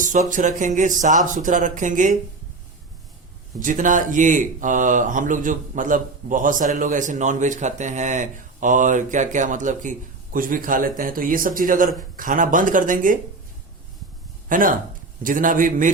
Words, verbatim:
स्वच्छ रखेंगे, साफ सुथरा रखेंगे, जितना ये आ, हम लोग जो मतलब बहुत सारे लोग ऐसे नॉन वेज खाते हैं और क्या क्या मतलब कि कुछ भी खा लेते हैं, तो ये सब चीज अगर खाना बंद कर देंगे, है ना, जितना भी मिर्च